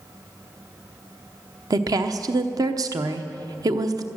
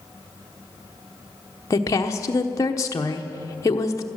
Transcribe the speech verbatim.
They passed to the third story. It was the